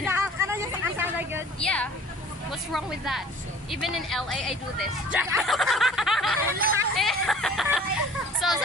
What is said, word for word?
Ano yung asal agad? Yeah. What's wrong with that? Even in L A, I do this. So